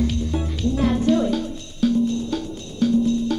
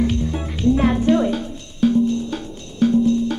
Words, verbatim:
Now do it.